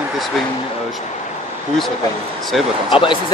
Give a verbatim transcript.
Deswegen äh, spule ich es halt dann selber ganz. Aber es ist